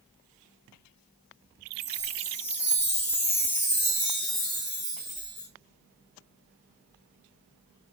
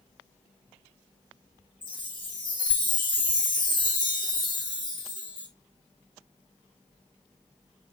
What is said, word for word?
(no speech)